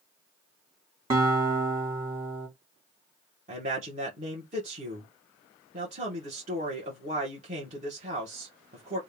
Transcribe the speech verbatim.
I imagine that name fits you. Now tell me the story of why you came to this house. Of course,